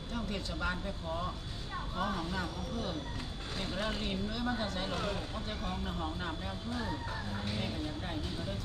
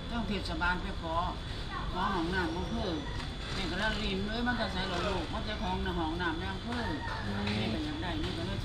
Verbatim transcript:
ต้องเทศบาลไปขอขอห้องน้ำอำเภอแม่ก็แล้วลินเลยมันจะใส่เราลูกมันจะของในห้องน้ำในอำเภอแม่ก็อยากได้นี่ก็เลย